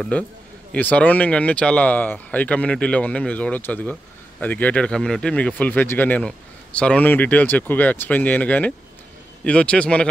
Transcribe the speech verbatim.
ఈ సరౌండింగ్ అన్నీ చాలా హై కమ్యూనిటీలో ఉన్నాయి, మీరు చూడవచ్చు. అదిగో అది గేటెడ్ కమ్యూనిటీ. మీకు ఫుల్ ఫెడ్జ్గా నేను సరౌండింగ్ డీటెయిల్స్ ఎక్కువగా ఎక్స్ప్లెయిన్ చేయను, కానీ ఇది వచ్చేసి మనకు